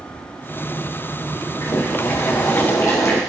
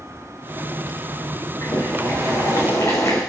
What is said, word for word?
(no speech)